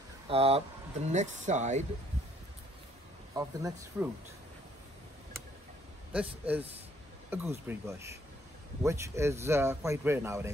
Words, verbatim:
uh, the next side of the next fruit. This is a gooseberry bush, which is uh, quite rare nowadays.